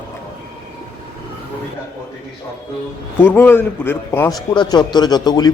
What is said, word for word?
পূর্ব মেদিনীপুরের পাঁশকুড়া চত্বরে যতগুলি